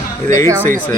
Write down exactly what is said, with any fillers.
இது eight size